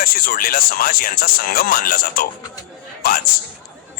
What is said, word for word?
जोडलेला समाज यांचा संगम मानला जातो. पाच